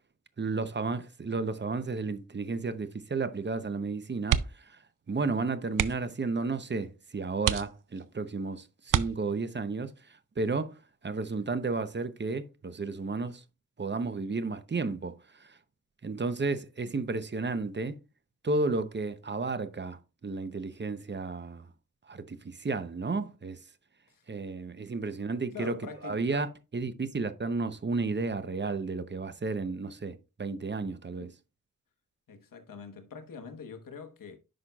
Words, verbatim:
los avances, los, los avances de la inteligencia artificial aplicadas a la medicina, bueno, van a terminar haciendo, no sé si ahora, en los próximos cinco o diez años, pero el resultante va a ser que los seres humanos podamos vivir más tiempo. Entonces es impresionante todo lo que abarca la inteligencia artificial, ¿no? Es, eh, es impresionante y creo Claro, que todavía prácticamente. es difícil hacernos una idea real de lo que va a ser en, no sé, veinte años tal vez. Exactamente. Prácticamente yo creo que